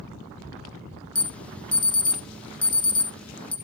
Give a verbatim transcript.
(no speech)